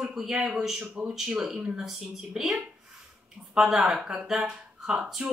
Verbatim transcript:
Поскольку я его еще получила именно в сентябре в подарок, когда теплый